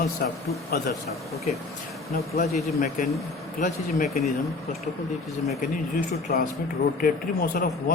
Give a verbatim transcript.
shaft to other shaft. Okay, now clutch is a mechan clutch is a mechanism. First of all, it is a mechanism used to transmit rotatory motion of one